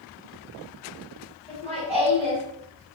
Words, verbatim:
My anus.